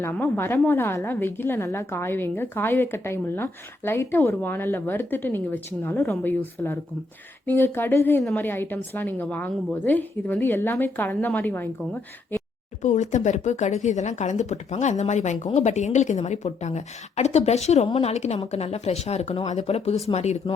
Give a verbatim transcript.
இல்லாமல் வரமிளகாலாம் வெயிலில் நல்லா காய வைங்க. காய வைக்க டைம்லாம் லைட்டாக ஒரு வானலில் வறுத்துட்டு நீங்கள் வச்சிங்கனாலும் ரொம்ப யூஸ்ஃபுல்லாக இருக்கும். நீங்கள் கடுகு இந்த மாதிரி ஐட்டம்ஸ்லாம் நீங்கள் வாங்கும்போது இது வந்து எல்லாமே கலந்த மாதிரி வாங்கிக்கோங்க. பருப்பு, உளுத்தம்பருப்பு, கடுகு இதெல்லாம் கலந்து போட்டுருப்பாங்க, அந்த மாதிரி வாங்கிக்கோங்க. பட் எங்களுக்கு இந்த மாதிரி போட்டாங்க. அடுத்த ப்ரஷ் ரொம்ப நாளைக்கு நமக்கு நல்லா ஃப்ரெஷ்ஷாக இருக்கணும், அதே போல் புதுசு மாதிரி இருக்கணும்.